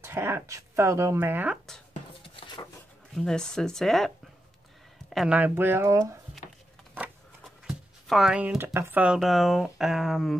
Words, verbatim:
attach photo mat. This is it. And I will find a photo um,